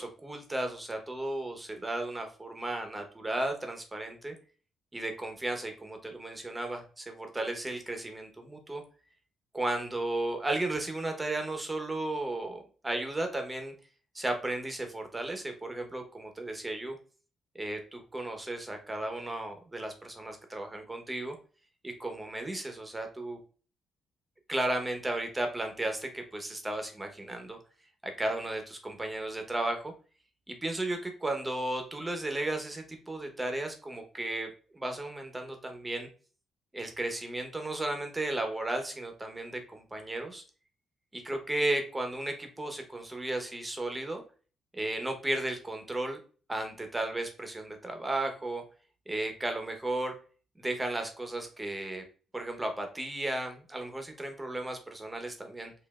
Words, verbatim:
ocultas, o sea, todo se da de una forma natural, transparente y de confianza. Y como te lo mencionaba, se fortalece el crecimiento mutuo. Cuando alguien recibe una tarea, no solo ayuda, también se aprende y se fortalece. Por ejemplo, como te decía yo, eh, tú conoces a cada una de las personas que trabajan contigo y como me dices, o sea, tú claramente ahorita planteaste que pues estabas imaginando a cada uno de tus compañeros de trabajo y pienso yo que cuando tú les delegas ese tipo de tareas como que vas aumentando también el crecimiento no solamente laboral sino también de compañeros y creo que cuando un equipo se construye así sólido eh, no pierde el control ante tal vez presión de trabajo, eh, que a lo mejor dejan las cosas que, por ejemplo, apatía, a lo mejor si traen problemas personales también